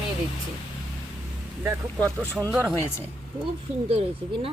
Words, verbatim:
দিচ্ছি। দেখো কত সুন্দর হয়েছে, খুব সুন্দর হয়েছে কি না।